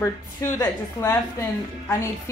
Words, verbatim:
For two that just left, and I need